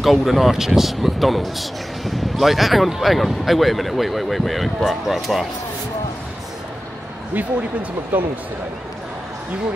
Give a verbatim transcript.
Golden Arches, McDonald's. Like, hang on, hang on. Hey, wait a minute. Wait, wait, wait, wait, wait. Bruh, bruh, bruh. We've already been to McDonald's today. You've already